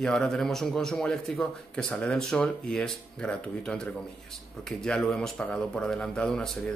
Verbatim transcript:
y ahora tenemos un consumo eléctrico que sale del sol y es gratuito, entre comillas, porque ya lo hemos pagado por adelantado una serie de